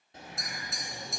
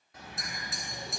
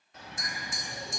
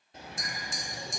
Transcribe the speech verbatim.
(no speech)